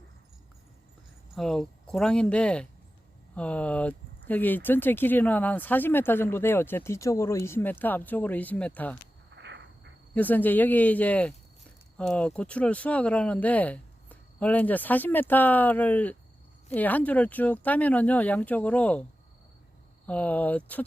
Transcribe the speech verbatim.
어, 고랑인데 어, 여기 전체 길이는 한 사십 미터 정도 돼요. 제 뒤쪽으로 이십 미터, 앞쪽으로 이십 미터. 그래서 이제 여기 이제 어, 고추를 수확을 하는데, 원래 이제 사십 미터를 한 줄을 쭉 따면은요, 양쪽으로 어, 초